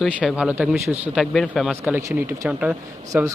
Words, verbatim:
তো সবাই ভালো থাকবেন, সুস্থ থাকবেন। ফেমাস কালেকশন ইউটিউব চ্যানেলটা সাবস্ক্রাইব